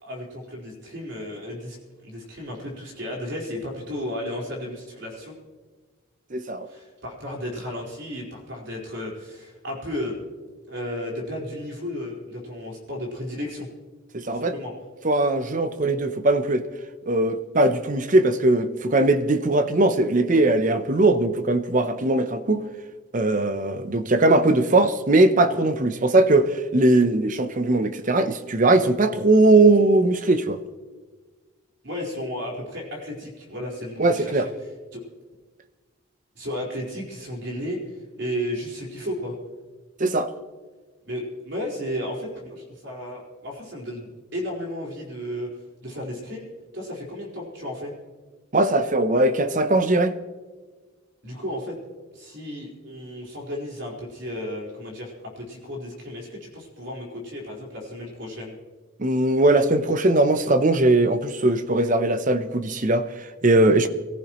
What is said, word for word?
Avec ton club d'escrime, euh, d'es- d'escrime, un peu tout ce qui est adresse et pas plutôt aller en salle de musculation, C'est ça. par peur d'être ralenti et par peur d'être euh, un peu, euh, de perdre du niveau de, de ton sport de prédilection, C'est ça. tout En fait, simplement. il faut un jeu entre les deux. Faut pas non plus être euh, pas du tout musclé parce que faut quand même mettre des coups rapidement. C'est- L'épée, elle est un peu lourde, donc faut quand même pouvoir rapidement mettre un coup. Euh, donc il y a quand même un peu de force, mais pas trop non plus. C'est pour ça que les, les champions du monde, et cetera, ils- tu verras, ils sont pas trop musclés, tu vois. Moi, ils sont à peu près athlétiques. Voilà, c'est le mot que Ouais, je c'est clair. cherchais. Ils sont athlétiques, ils sont gainés et juste ce qu'il faut, quoi. C'est ça. Mais mais ouais, c'est en fait, moi, je trouve ça. En fait, ça me donne énormément envie de, de faire l'escrime. Toi, ça fait combien de temps que tu en fais? Moi, ça va faire ouais, quatre cinq ans, je dirais. Du coup, en fait, si on s'organise un petit, euh, comment dire, un petit cours d'escrime, est-ce que tu penses pouvoir me coacher, par exemple, la semaine prochaine? Hum, ouais, la semaine prochaine, normalement, ce sera bon. J'ai, en plus, euh, je peux réserver la salle du coup d'ici là. Et, euh, et je